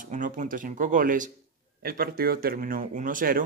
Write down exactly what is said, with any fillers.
uno punto cinco goles. El partido terminó uno cero.